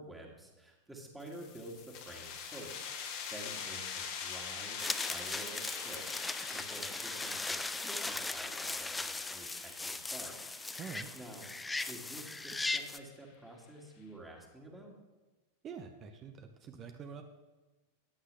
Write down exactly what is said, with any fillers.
webs, the spider builds the frame first. Then it makes a dry spider-like silk before switching to sticky spider bark. Now, is this the step-by-step process you were asking about? Yeah, actually, that's exactly what